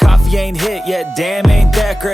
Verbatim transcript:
Coffee ain't hit yet, damn ain't that great.